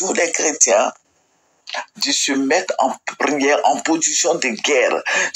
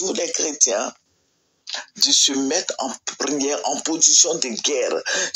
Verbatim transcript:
tous les chrétiens de se mettre en prière, en position de guerre.